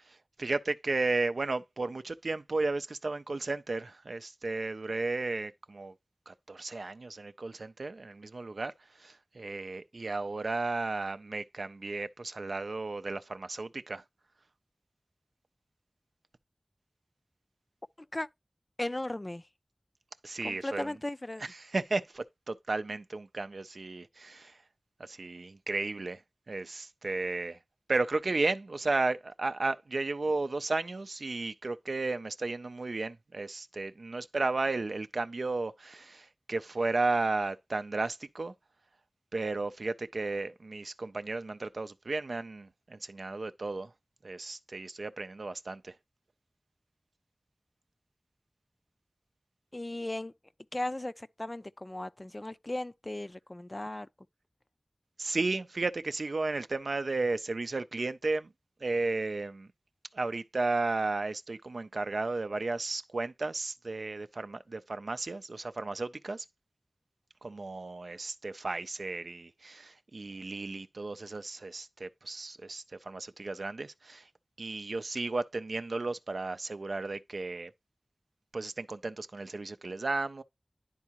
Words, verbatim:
Fíjate que, bueno, por mucho tiempo ya ves que estaba en call center. Este, duré como catorce años en el call center, en el mismo lugar. Eh, y ahora me cambié pues al lado de la farmacéutica. Un cambio enorme, Sí, fue un- completamente diferente. fue totalmente un cambio así, así increíble. Este, pero creo que bien, o sea, a- a- ya llevo dos años y creo que me está yendo muy bien. Este, no esperaba el, el cambio que fuera tan drástico, pero fíjate que mis compañeros me han tratado súper bien, me han enseñado de todo, este, y estoy aprendiendo bastante. ¿Y en qué haces exactamente? ¿Como atención al cliente, recomendar? o- Sí, fíjate que sigo en el tema de servicio al cliente. eh, Ahorita estoy como encargado de varias cuentas de, de farma- de farmacias, o sea, farmacéuticas, como este Pfizer y, y Lilly, todas esas este, pues, este, farmacéuticas grandes. Y yo sigo atendiéndolos para asegurar de que pues estén contentos con el servicio que les damos,